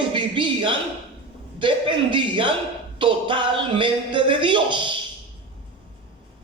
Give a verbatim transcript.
vivían dependían totalmente de Dios.